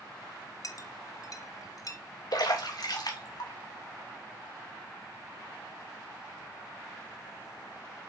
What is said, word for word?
(no speech)